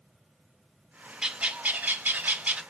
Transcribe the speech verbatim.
(no speech)